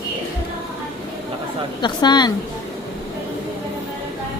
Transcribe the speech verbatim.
Lakasan. Laksan.